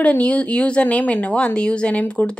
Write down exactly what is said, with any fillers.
user name என்னவோ அந்த user name கொடுத்து